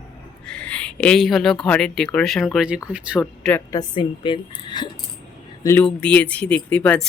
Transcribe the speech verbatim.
এই হলো ঘরের ডেকোরেশন করেছি, খুব ছোট্ট একটা সিম্পল লুক দিয়েছি, দেখতেই পাচ্ছি।